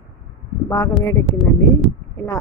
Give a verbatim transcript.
బాగా వేడెక్కిందండి. ఇలా